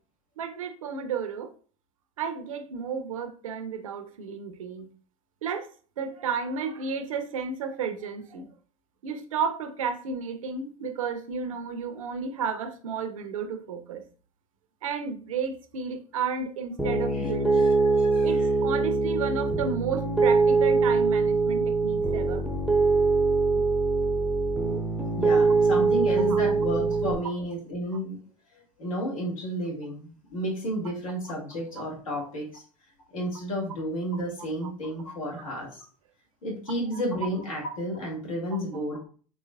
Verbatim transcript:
But with Pomodoro, I get more work done without feeling drained. Plus, the timer creates a sense of urgency. You stop procrastinating because you know you only have a small window to focus. And breaks feel earned instead of guilty. It's honestly one of the most practical time management techniques ever. Yeah, something else that works for me is in you know interleaving, mixing different subjects or topics instead of doing the same thing for hours. It keeps the brain active and prevents boredom.